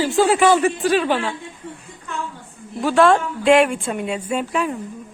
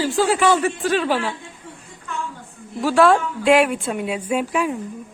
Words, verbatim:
Sonra kaldırtırır bana. Bu da D vitamini. Zempler mi bu?